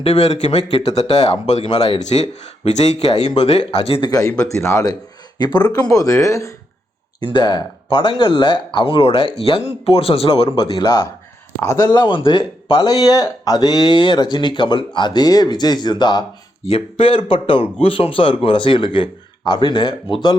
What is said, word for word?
ரெண்டு பேருக்குமே கிட்டத்தட்ட ஐம்பதுக்கு மேலே ஆயிடுச்சு. விஜய்க்கு ஐம்பது, அஜித்துக்கு ஐம்பத்தி நாலு. இப்படி இருக்கும்போது இந்த படங்களில் அவங்களோட யங் போர்ஷன்ஸில் வரும் பார்த்தீங்களா, அதெல்லாம் வந்து பழைய அதே ரஜினி, கமல், அதே விஜய் இருந்தால் எப்பேற்பட்ட ஒரு கூஸ்பம்ஸாக இருக்கும் ரசிகர்களுக்கு அப்படின்னு முதல்